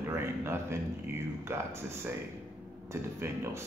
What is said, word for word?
There ain't nothing you got to say to defend yourself.